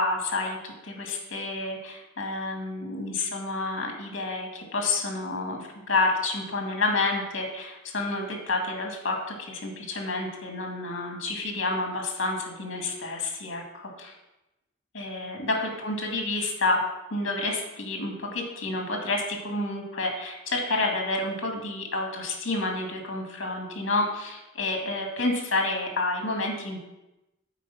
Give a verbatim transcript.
sai, tutte queste, ehm, insomma, idee che possono frugarci un po' nella mente sono dettate dal fatto che semplicemente non ci fidiamo abbastanza di noi stessi, ecco. Ehm, da quel punto di vista dovresti un pochettino potresti comunque cercare di avere un po' di autostima nei tuoi confronti, no, e, ehm, pensare ai momenti in